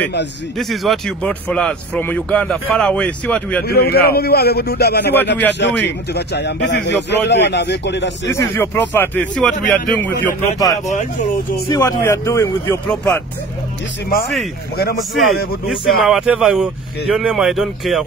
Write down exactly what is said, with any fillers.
This is what you brought for us from Uganda, far away. See what we are doing now. See what we are doing. This is your project. This is your property. See what we are doing with your property. See what we are doing with your property. See, see, this is my whatever you, your name, I don't care.